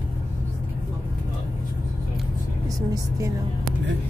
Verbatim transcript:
Biz Mestina. Ne?